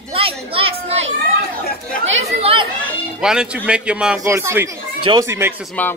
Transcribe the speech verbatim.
Like last night. There's a lot. Why don't you make your mom go to sleep? Josie makes his mom